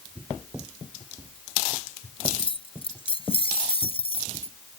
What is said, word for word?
(no speech)